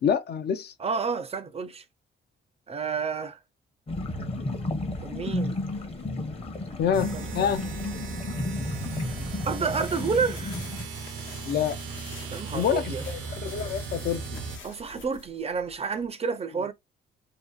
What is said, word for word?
لأ لسه. آه، آه، استنى ما تقولش. آآ مين؟ ها، ها. أردا أردا جولر؟ لأ. يا أنا نهار باقول لك أبيض! أردا جولر يا اسطى تركي. آه صح تركي، أنا مش عندي مشكلة في الحوار